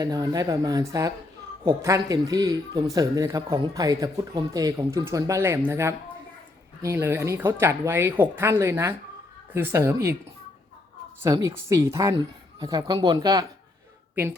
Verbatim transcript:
นอนได้ประมาณสักหกท่านเต็มที่รวมเสริมเลยนะครับของไผ่ตะพุดโฮมสเตย์ของชุมชนบ้านแหลมนะครับนี่เลยอันนี้เขาจัดไว้หกท่านเลยนะคือเสริมอีกเสริมอีกสี่ท่านนะครับข้างบนก็เป็น